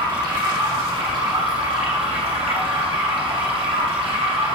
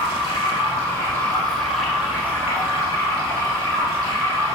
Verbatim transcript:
(no speech)